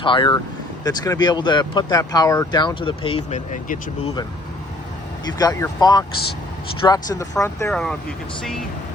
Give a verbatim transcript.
tire that's going to be able to put that power down to the pavement and get you moving. You've got your Fox struts in the front there. I don't know if you can see.